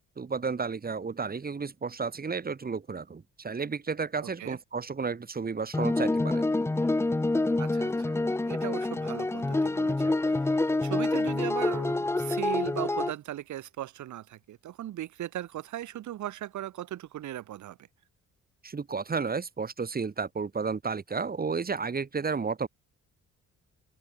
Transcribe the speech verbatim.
উপাদান তালিকা ও তারিখ এগুলি স্পষ্ট আছে কিনা এটা একটু লক্ষ্য রাখুন। চাইলে বিক্রেতার কাছে ওকে। এরকম স্পষ্ট কোনো একটা ছবি বা সনদ চাইতে পারেন। আচ্ছা, আচ্ছা। এটা অবশ্য ভালো পদ্ধতি বলেছেন। ছবিতে যদি আবার সিল বা উপাদান তালিকা স্পষ্ট না থাকে, তখন বিক্রেতার কথায় শুধু ভরসা করা কতটুকু নিরাপদ হবে? শুধু কথা নয়, স্পষ্ট সিল, তারপর উপাদান তালিকা ও এই যে আগের ক্রেতার মতামত